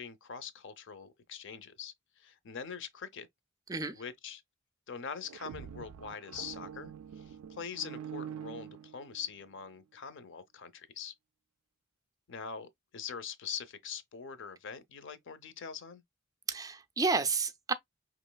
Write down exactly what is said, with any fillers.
in cross-cultural exchanges. And then there's cricket, Hmm. which, though not as common worldwide as soccer, plays an important role in diplomacy among Commonwealth countries. Now, is there a specific sport or event you'd like more details on? Yes.